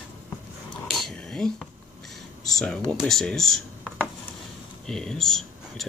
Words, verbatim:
Okay, so what this is, is it